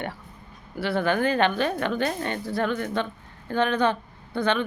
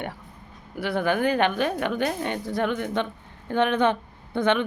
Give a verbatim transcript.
দেখো ঝাড়ু দে ঝাড়ু দে ঝাড়ু দে ঝাড়ু দে ধর ধর ধর ধর ঝাড়ু